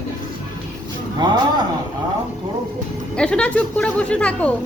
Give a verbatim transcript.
এসো না, চুপ করে বসে থাকো।